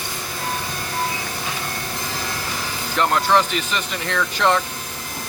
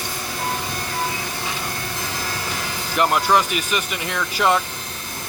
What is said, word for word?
Got my trusty assistant here, Chuck,